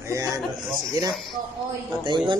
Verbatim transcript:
Ayan, sige na. Patayin ko na.